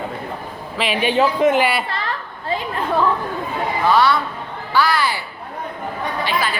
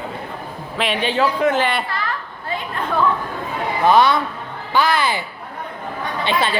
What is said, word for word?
ไม่เห็นจะยกขึ้นเลยเฮ้ยน้องน้องไปไอ้สัตว์